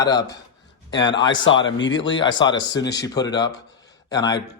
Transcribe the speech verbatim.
up and I saw it immediately. I saw it as soon as she put it up and I